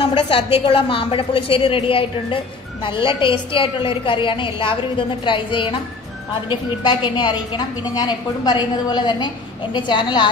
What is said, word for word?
നമ്മുടെ സദ്യക്കുള്ള മാമ്പഴ പുളിശ്ശേരി റെഡി ആയിട്ടുണ്ട്. നല്ല ടേസ്റ്റി ആയിട്ടുള്ള ഒരു കറിയാണ്. എല്ലാവരും ഇതൊന്ന് ട്രൈ ചെയ്യണം. അതിൻ്റെ ഫീഡ്ബാക്ക് എന്നെ അറിയിക്കണം. പിന്നെ ഞാൻ എപ്പോഴും പറയുന്നത് പോലെ തന്നെ എൻ്റെ ചാനൽ